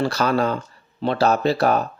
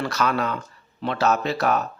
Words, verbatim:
खाना मोटापे का